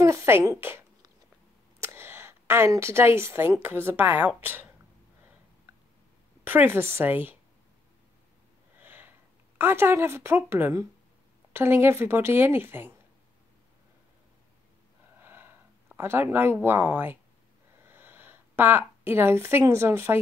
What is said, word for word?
a think, and today's think was about privacy. I don't have a problem telling everybody anything. I don't know why, but you know, things on Facebook